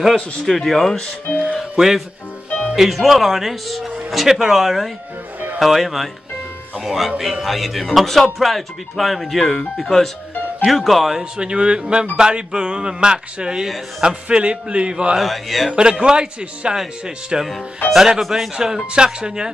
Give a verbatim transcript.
Rehearsal Studios with His Royal Highness Tipperary. How are you, mate? I'm alright, Pete. How you doing, my I'm brother? So proud to be playing with you because you guys, when you remember Barry Boom and Maxie yes. and Philip Levi, uh, yeah, were the yeah. greatest sound system yeah. that ever been to Saxon, yeah?